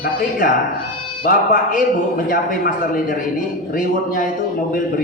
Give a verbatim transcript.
Ketika Bapak Ibu mencapai master leader ini, rewardnya itu mobil beri